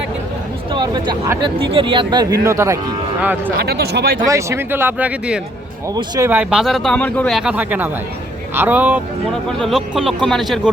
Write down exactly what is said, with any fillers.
কিন্তু বুঝতে পারবে যে হাটের থেকে রিয়াদ ভাইয়ের ভিন্নতাটা কি। আচ্ছা, হাটে তো সবাই ভাই সীমিত লাভ রাখি দিয়েন অবশ্যই ভাই, বাজারে তো আমার গরু একা থাকে না ভাই, আরো মনে করেন যে লক্ষ লক্ষ মানুষের গরু